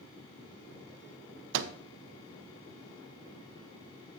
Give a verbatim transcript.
(no speech)